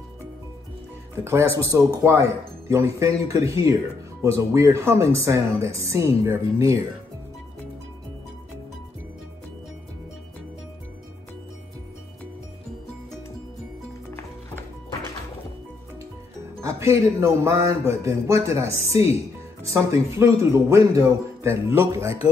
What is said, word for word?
The class was so quiet, the only thing you could hear was a weird humming sound that seemed very near. I paid it no mind, but then what did I see? Something flew through the window that looked like a